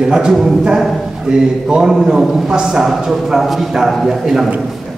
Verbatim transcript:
della Giunta eh, con un passaggio tra l'Italia e l'America.